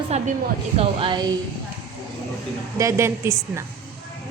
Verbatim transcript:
Sabi mo, ikaw ay de-dentist na.